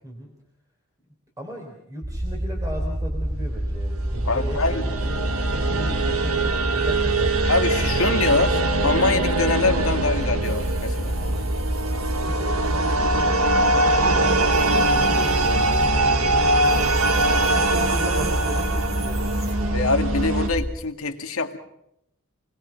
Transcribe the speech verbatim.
Hı hı. Ama yurt dışındakiler de ağzının tadını biliyor bence. Abi, abi. abi şunu diyor, Almanya'daki dönemler buradan daha güzel diyor mesela. E abi bir de burada kim teftiş yapma.